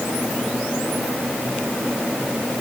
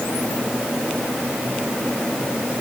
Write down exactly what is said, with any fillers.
(no speech)